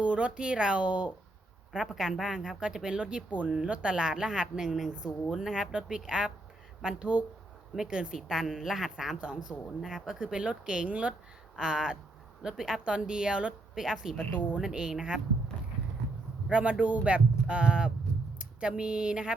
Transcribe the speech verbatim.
ดูรถที่เรารับประกันบ้างครับก็จะเป็นรถญี่ปุ่นรถตลาดรหัสหนึ่งหนึ่งศูนย์นะครับรถปิกอัพบรรทุกไม่เกินสี่ตันรหัสสามสองศูนย์นะครับก็คือเป็นรถเก๋งรถอ่ารถปิกอัพตอนเดียวรถปิกอัพสี่ประตูนั่นเองนะครับเรามาดูแบบเอ่อจะมีนะครับ